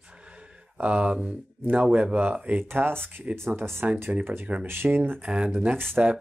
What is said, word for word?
Um, now we have a, a task. It's not assigned to any particular machine, and the next step